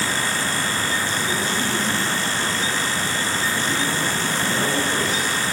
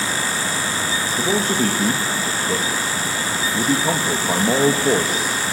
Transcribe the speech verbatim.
The ball position will be controlled by moral force.